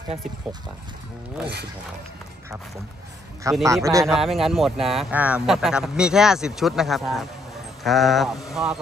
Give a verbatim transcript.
แค่สิบหกบาทโอ้สิบหกบาทครับผมคืนนี้รีบมานะไม่งั้นหมดนะอ่าหมดนะครับมีแค่สิบชุดนะครับครับ